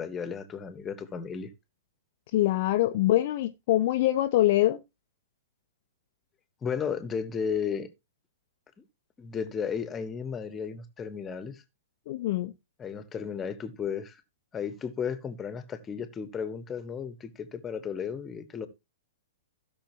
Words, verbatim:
llevarles a tus amigos, a tu familia. Claro. Bueno, ¿y cómo llego a Toledo? Bueno, desde, desde ahí, ahí en Madrid hay unos terminales, Ujú. hay unos terminales, tú puedes, ahí tú puedes comprar las taquillas, tú preguntas, ¿no? Un tiquete para Toledo y ahí te lo